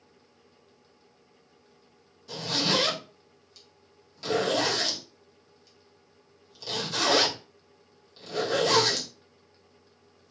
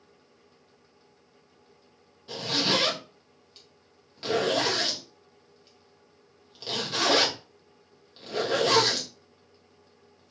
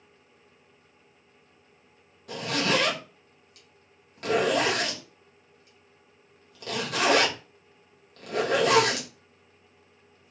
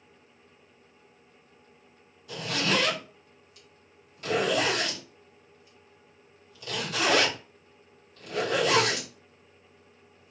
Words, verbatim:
(no speech)